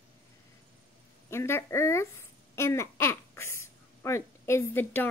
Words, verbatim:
And the Earth and the X are is the dark.